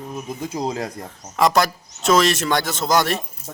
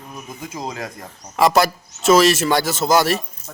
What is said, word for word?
ਦੁੱਧ ਚੋ ਲਿਆ ਸੀ ਆਪਾਂ ਆਪਾਂ ਚੋਈ ਸੀ ਮੱਝ ਸੁਬਾਹ ਦੀ